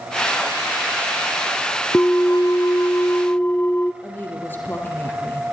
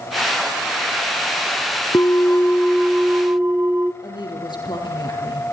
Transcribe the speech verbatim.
Anita was plucking at me.